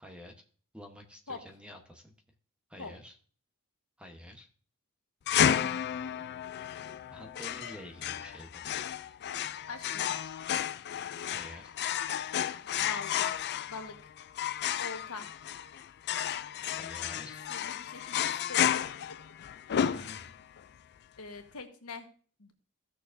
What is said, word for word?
Hayır. Kullanmak Top. istiyorken niye atasın ki? Top. Hayır. Hayır. Pandemiyle ilgili bir şeydi. Aşk mı? Hayır. Baldı. Balık. Olta. Hayır. Hızlı bir şekilde. Ee, tekne.